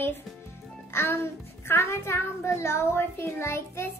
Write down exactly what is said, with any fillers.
Um, comment down below if you like this